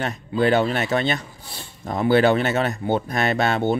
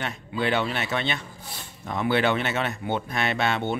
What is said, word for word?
này, mười đầu như này các bác nhá. Đó, mười đầu như này các bác này, một hai ba bốn